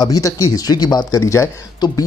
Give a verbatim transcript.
अभी तक की हिस्ट्री की बात करी जाए तो